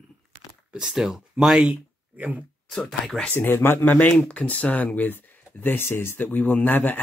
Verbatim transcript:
but still, my, I'm sort of digressing here. My, my main concern with this is that we will never